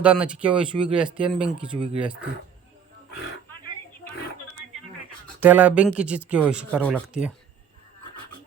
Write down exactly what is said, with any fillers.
दानाची KYC वेगळी असते आणि बँकेची वेगळी असते. त्याला बँकेचीच केवायसी करावं लागते.